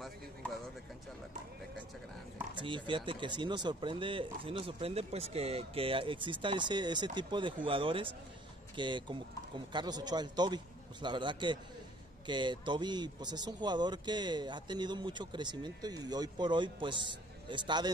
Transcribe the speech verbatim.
Más que jugador de cancha, de cancha grande. Cancha sí, fíjate grande, que sí nos sorprende, sí nos sorprende pues que, que exista ese, ese tipo de jugadores que como, como Carlos Ochoa, el Toby. Pues la verdad que, que Toby pues es un jugador que ha tenido mucho crecimiento y hoy por hoy pues está de